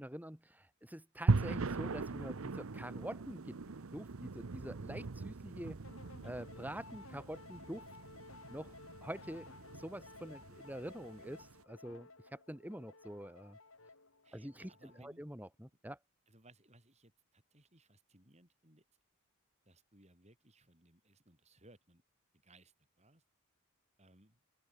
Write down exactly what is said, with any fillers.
erinnern. Es ist tatsächlich so, dass mir dieser Karottenduft, dieser, dieser leicht süßliche äh, Braten-Karottenduft noch heute sowas von in Erinnerung ist. Also ich habe dann immer noch so, äh, also ich rieche den Also heute wenn immer noch, ne? Ja. also was was ich jetzt tatsächlich faszinierend finde, ist, dass du ja wirklich von dem Essen, und das hört man, begeistert warst. Ähm